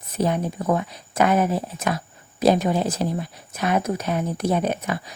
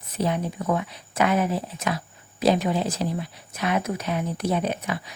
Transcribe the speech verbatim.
စီကနေပြောကကြားရတဲ့အကြောင်းပြန်ပြောတဲ့အချိန်လေးမှာခြားသူထံကနေသိရတဲ့အကြောင်း